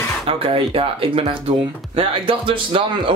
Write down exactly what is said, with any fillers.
Oké, okay, ja, ik ben echt dom. Nou ja, ik dacht dus dan